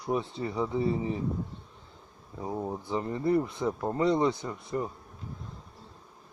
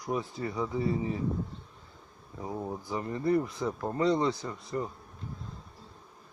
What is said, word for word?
шостій годині. От, замінив, все помилося, все.